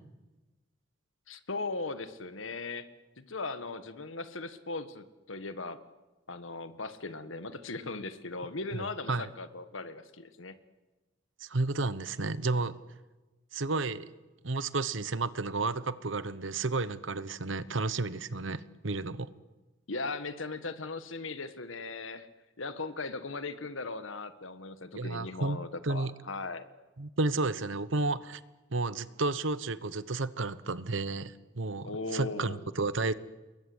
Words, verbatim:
そうですね。実はあの、自分がするスポーツといえば、あの、バスケなんで、また違うんですけど、見るのはでもサッはい。カーとバレーが好きですね。そういうことなんですね。じゃあもう、すごい、もう少し迫ってるのがワールドカップがあるんで、すごいなんかあれですよね。楽しみですよね。見るのも。いやー、めちゃめちゃ楽しみですね。いや、今回どこまで行くんだろうなって思いますね。特に日いやー、本とかは。本当に、はい。本当にそうですよね。僕も、もうずっと小中高ずっとサッカーだったんで、もうサッカーのおー。ことは大